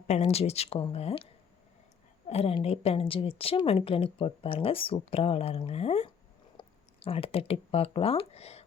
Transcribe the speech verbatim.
பிணைஞ்சி வச்சுக்கோங்க. ரெண்டையும் பிணைஞ்சி வச்சு மணி பிளான்ட் போட்டு பாருங்கள், சூப்பராக வளருங்க. அடுத்த டிப் பார்க்கலாம்.